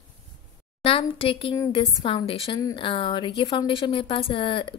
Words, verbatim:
I am taking this foundation और ये foundation मेरे पास